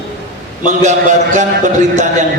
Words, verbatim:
menggambarkan penderitaan yang